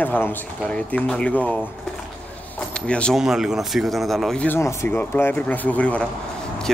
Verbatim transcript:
Έβγαλα μουσική τώρα γιατί ήμουν λίγο. Βιαζόμουν λίγο να φύγω τον Ιταλό. Όχι βιαζόμουν να φύγω, απλά έπρεπε να φύγω γρήγορα.